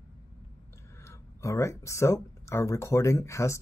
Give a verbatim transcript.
All right, so our recording has